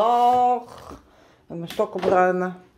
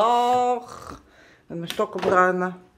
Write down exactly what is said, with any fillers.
Dag. Met mijn stok opruimen.